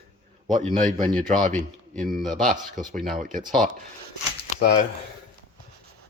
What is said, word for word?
what you need when you're driving in the bus, because we know it gets hot. So